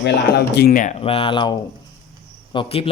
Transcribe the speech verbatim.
เวลาเรายิงเนี่ยเวลาเราเรากิ๊บ